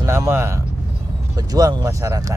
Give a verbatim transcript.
nama pejuang masyarakat.